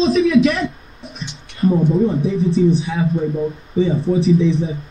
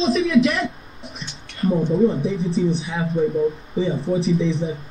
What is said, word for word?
What's in your dead? Come on, bro. We're on day fifteen. It's halfway, bro. We have fourteen days left.